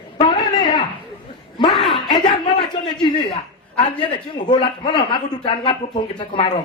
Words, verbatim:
Barania, ma, eja mama chone jini ya. Anye de chingo gola, mama magudu tanga pupong kita kemaro.